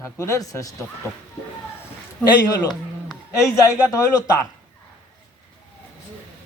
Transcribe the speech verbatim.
ঠাকুরের শ্রেষ্ঠত্ব এই হলো, এই জায়গাটা হইলো তার।